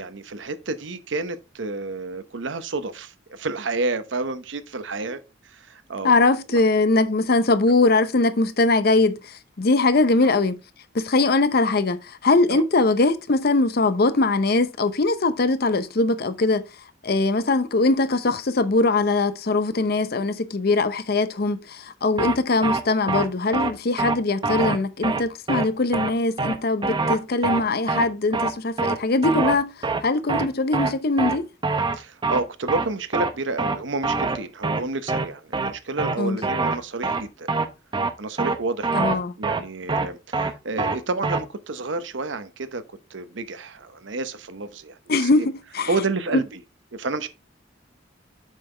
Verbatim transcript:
يعني في الحتّة دي كانت كلّها صُدَف في الحياة، فاهمة، مشيت في الحياة آه. عرفت إنّك مثلًا صبور، عرفت إنّك مستمع جيد، دي حاجة جميلة أوي. بس خلّيني أقول لك على حاجة، هل آه. أنت واجهت مثلًا صعوبات مع ناس أو في ناس اعترضت على أسلوبك أو كده آآ مثلًا ك وأنت كشخص صبور على تصرُّفات الناس أو الناس الكبيرة أو حكاياتهم أو أنت كمستمع برضه، هل في حد بيعترض إنّك أنت بتسمع لكل الناس، أنت بتتكلّم مع أي حد، أنت س مش عارفة إيه، الحاجات دي كلّها، هل كنت بتواجه مشاكل من دي؟ آه، كنت باواجه مشكلة كبيرة أوي، هم مشكلتين هاقولهم لِك سريعًا. المشكلة قُل لي. الأولانية إن أنا صريح جدًا، أنا صريح وواضح جدًا. آه. يعني آآ طبعًا لمّا كنت صغير شوية عن كده كنت بِجِح، أنا آسف في اللفظ يعني، بس إيه، هو ده اللي في قلبي، فأنا مش